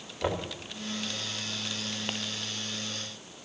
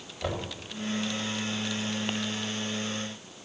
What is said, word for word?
(no speech)